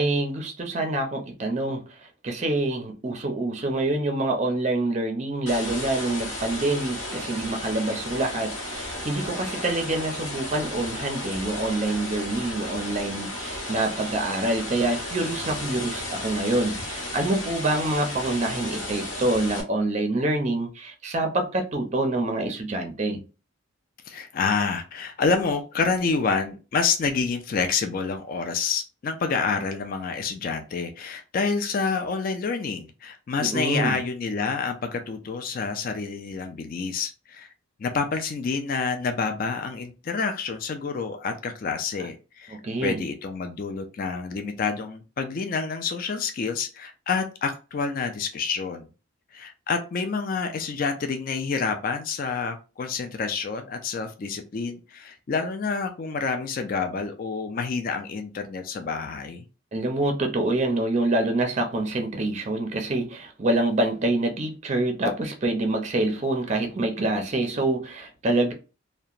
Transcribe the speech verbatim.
Eh, gusto sana akong itanong, kasi usong-uso ngayon yung mga online learning lalo na nung nag-pandemic kasi hindi makalabas yung lahat. Hindi ko kasi talaga nasubukan on hand, eh, yung online learning, yung online na pag-aaral kaya curious na curious ako ngayon. Ano po ba ang mga pangunahing epekto ng online learning sa pagkatuto ng mga estudyante? Ah, alam mo, karaniwan, mas nagiging flexible ang oras ng pag-aaral ng mga estudyante dahil sa online learning. Mas Mm. naiaayon nila ang pagkatuto sa sarili nilang bilis. Napapansin din na nababa ang interaction sa guro at kaklase. Pwede Okey. itong magdulot ng limitadong paglinang ng social skills at aktwal na diskusyon. At may mga estudyante ring nahihirapan sa konsentrasyon at self-discipline, lalo na kung maraming sagabal o mahina ang internet sa bahay. Alam mo totoo 'yan 'no, yung lalo na sa concentration kasi walang bantay na teacher tapos puwede mag-cellphone kahit may klase. So, talag